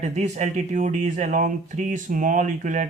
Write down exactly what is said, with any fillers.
This altitude is along three small equilateral